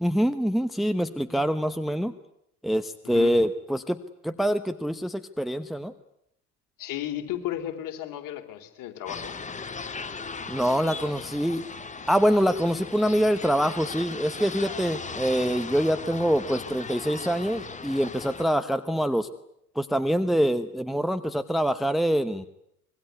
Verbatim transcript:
Ujú, ujú, sí, me explicaron más o menos. Este, pues qué, qué padre que tuviste esa experiencia, ¿no? Sí, y tú, por ejemplo, esa novia la conociste en el trabajo. No, la conocí. Ah, bueno, la conocí por una amiga del trabajo, sí. Es que fíjate, eh, yo ya tengo pues treinta y seis años y empecé a trabajar como a los, pues también de, de morro empecé a trabajar en,